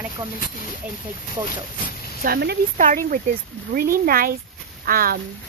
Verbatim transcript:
Come and see and take photos. So I'm going to be starting with this really nice um,